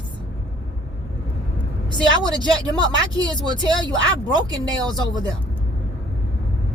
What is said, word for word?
See, I would have jacked them up. My kids will tell you I've broken nails over them.